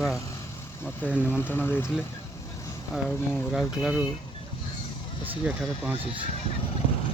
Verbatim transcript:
ମୋତେ ନିମନ୍ତ୍ରଣ ଦେଇଥିଲେ ଆଉ ମୁଁ ରାଉରକେଲାରୁ ଆସିକି ଏଠାରେ ପହଞ୍ଚିଛି।